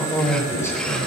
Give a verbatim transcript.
Moment.